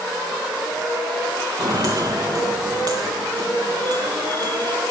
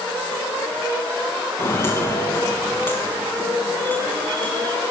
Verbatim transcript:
(no speech)